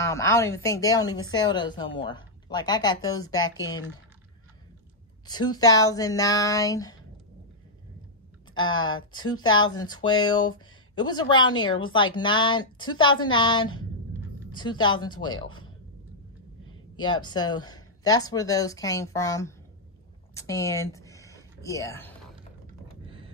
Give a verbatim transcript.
Um, I don't even think, they don't even sell those no more. Like, I got those back in two thousand nine, uh, two thousand twelve. It was around there. It was like nine, two thousand nine, two thousand twelve. Yep, so that's where those came from. And yeah.